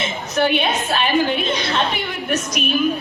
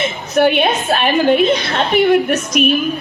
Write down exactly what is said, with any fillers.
So yes, I'm very happy with this team.